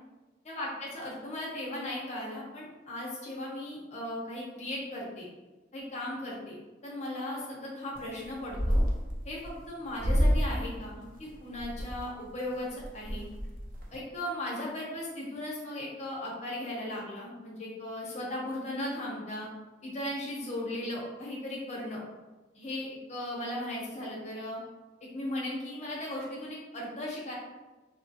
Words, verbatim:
त्या वाक्याचा अर्थ मला तेव्हा नाही कळाला. पण आज जेव्हा मी अ, काही क्रिएट करते, काही काम करते, तर मला सतत हा प्रश्न पडतो, हे फक्त माझ्यासाठी आहे का? की कुणाच्या उपयोगाचं आहे? एक अ, माझा पर्पज तिथूनच मग एक अ, आकार घ्यायला लागला. म्हणजे एक अ, स्वतःपुरतं न थांबता इतरांशी जोडलेलं काहीतरी करणं. हे एक अ, मला म्हणायचं झालं तर अ, एक मी म्हणेन की मला त्या गोष्टीतून एक अर्थ शिकायला